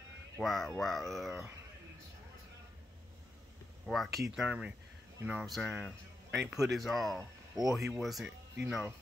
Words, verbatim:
why why uh why Keith Thurman, you know what I'm saying, ain't put his all, or he wasn't, you know,